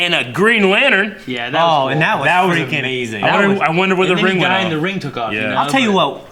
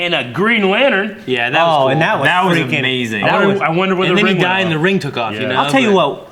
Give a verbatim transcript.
in a Green Lantern. Yeah, that was oh, cool. and that was, that was amazing. I wonder, I wonder what the ring went guy in the ring took off. Yeah. You know? I'll tell you what.